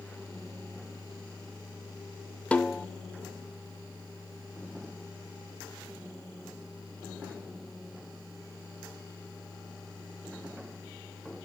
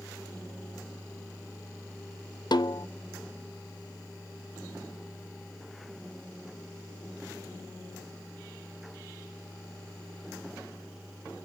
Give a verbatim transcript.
(no speech)